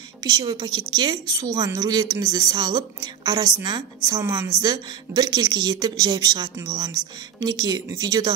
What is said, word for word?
Пищевой пакетке суылған рулетімізді салып, арасына салмамызды бір келке етіп жайып шығатын боламыз. Мінекей видеода